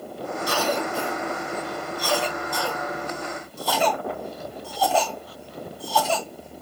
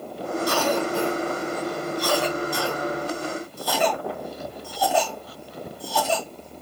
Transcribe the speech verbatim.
(no speech)